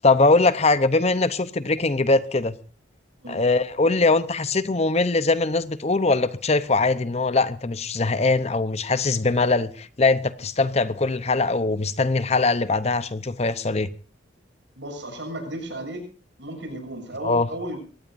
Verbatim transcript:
طب اقول لك حاجه، بما انك شفت بريكنج باد كده، آه، قول لي، هو انت حسيته ممل زي ما الناس بتقول، ولا كنت شايفه عادي ان هو لا انت مش زهقان او مش حاسس بملل، لا انت بتستمتع بكل حلقه ومستني الحلقه اللي بعدها عشان تشوف هيحصل ايه؟ بص عشان ما اكدبش عليك، ممكن يكون في اول اه. اول